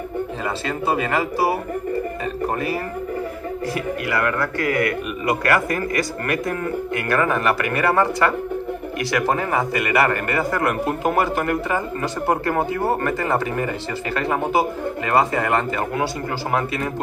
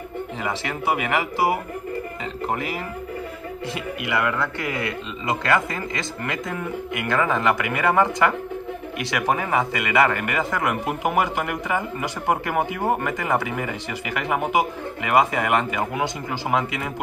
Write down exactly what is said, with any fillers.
El asiento bien alto, el colín. Y, y la verdad que lo que hacen es meten, engranan la primera marcha y se ponen a acelerar. En vez de hacerlo en punto muerto neutral, no sé por qué motivo, meten la primera. Y si os fijáis, la moto le va hacia adelante. Algunos incluso mantienen